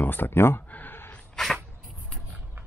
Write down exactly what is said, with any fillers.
ostatnio.